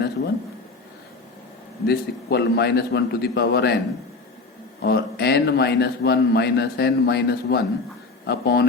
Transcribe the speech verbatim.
minus one. This equal minus one to the power n, or n minus one minus n minus one upon